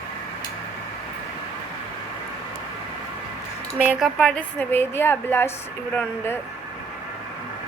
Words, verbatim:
Makeup artist നിവേദ്യ അഭിലാഷ് ഇവിടെ ഉണ്ട്.